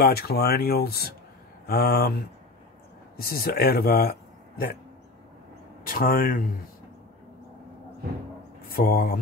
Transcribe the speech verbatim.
large colonials. Um, this is out of a that tome file.